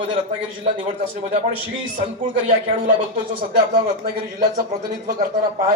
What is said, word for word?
रत्नागिरी जिल्हा निवड चाचणीमध्ये आपण श्री संकुळकर या खेळाडूला बघतोय, जो सध्या आपल्याला रत्नागिरी जिल्ह्याचं प्रतिनिधित्व करताना पाहायला